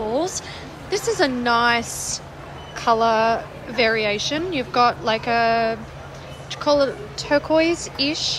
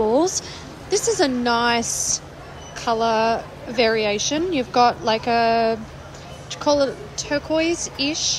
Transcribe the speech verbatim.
balls. This is a nice color variation. You've got like a, to call it turquoise-ish